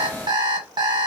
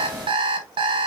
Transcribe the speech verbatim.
(no speech)